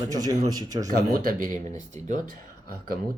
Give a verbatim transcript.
На чужие гроши что же? Кому-то беременность идет, а кому-то